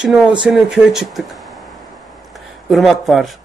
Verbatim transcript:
Şimdi o senin köye çıktık. Irmak var,